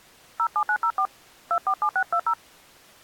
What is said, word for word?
(no speech)